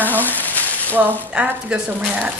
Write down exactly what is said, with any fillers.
Oh, well, I have to go somewhere at